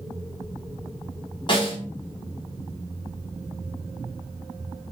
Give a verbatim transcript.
(no speech)